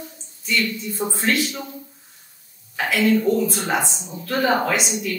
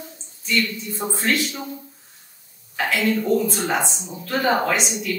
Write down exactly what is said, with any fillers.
die, die Verpflichtung, einen oben zu lassen und tue da alles in dem